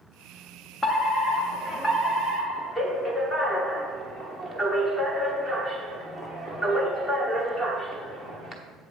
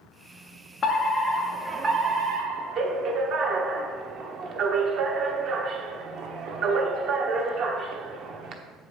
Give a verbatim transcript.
Await further instruction. Await further instruction.